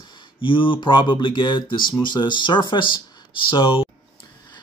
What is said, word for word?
you probably get the smoothest surface. So